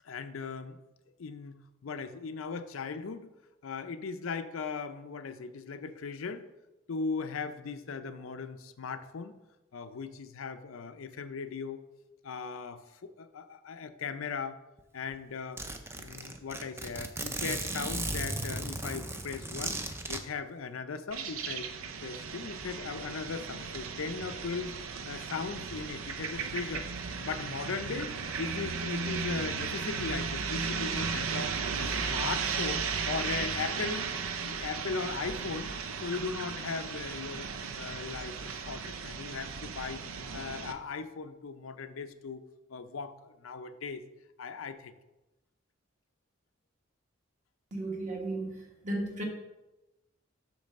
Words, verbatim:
and um, in what I say, in our childhood, uh, it is like um, what I say, it is like a treasure to have this uh, the modern smartphone, uh, which is have uh, F M radio, uh, f- a, a, a a camera, and uh, mm, what I say, a keypad sound that uh, if I press one, it have another sound. If I press two, it have a- another sound. So ten or twelve uh, sounds in it. It has a trigger. But modern day, it is, it is a necessity item. If you do not have a smartphone or an Apple, Apple or iPhone, so you do not have uh, your uh, life sorted. You have to buy uh, an iPhone to modern days to uh, work nowadays. I, I think. Absolutely. I mean, the